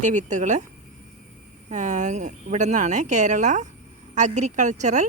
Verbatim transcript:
കിട്ടിയ വിത്തുകൾ ഇവിടെ നിന്നാണ്. കേരള അഗ്രികൾച്ചറൽ